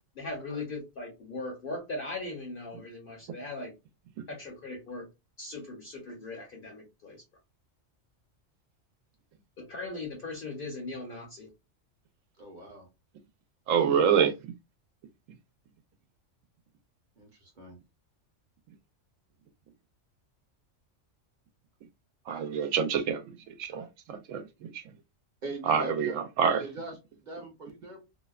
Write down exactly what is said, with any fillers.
they had really good like work, work that I didn't even know really much. So they had like extra-critic work, super super great academic place, bro. But apparently, the person who did is a neo-Nazi. Oh wow. Oh really? Interesting. All right, we gotta jump to the application. Start the application. Hey, ah, here we go. All right. Hey, Josh, Davenport, you there?